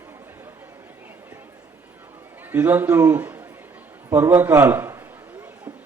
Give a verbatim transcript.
ಇದೊಂದು ಪರ್ವಕಾಲ.